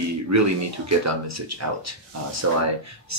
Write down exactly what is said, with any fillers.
We really need to get our message out. Uh, so I